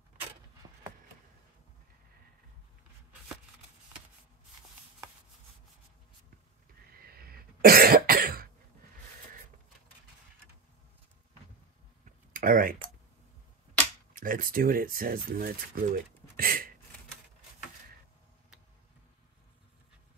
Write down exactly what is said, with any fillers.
All right. Let's do what it says and let's glue it.